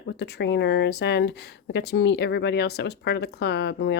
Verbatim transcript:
with the trainers, and we got to meet everybody else that was part of the club, and we